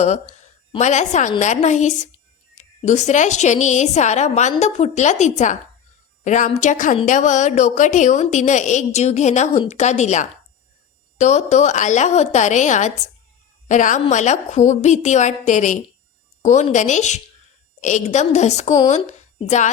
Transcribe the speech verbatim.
मला सांगणार नाहीस? दुसऱ्या क्षणी सारा बांध फुटला तिचा. रामच्या खांद्यावर डोकं ठेवून तिनं एक जीवघेणा हुंदका दिला. तो तो आला होता रे आज. राम, मला खूप भीती वाटते रे. कोण, गणेश? एकदम धसकून जा